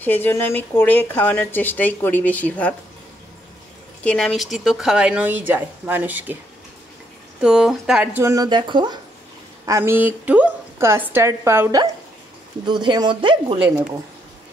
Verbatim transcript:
সেজন্য আমি করে খাওয়ানোর চেষ্টাই করি বেশিরভাগ। কেনা মিষ্টি তো খাওয়ানোই যায় মানুষকে, তো তার জন্য দেখো আমি একটু কাস্টার্ড পাউডার দুধের মধ্যে গুলে নেব।